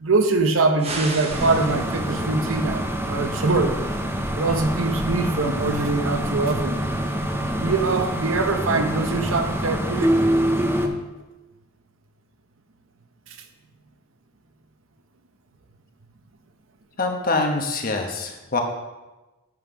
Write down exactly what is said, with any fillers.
Grocery shopping feels like part of my fitness routine now, not a chore. It also keeps me from ordering out too often. You know, do you ever find grocery shopping therapeutic? Sometimes, yes. Walk